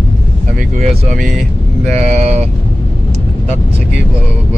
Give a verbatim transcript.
আমি গৈ আছো আমি তাত থাকি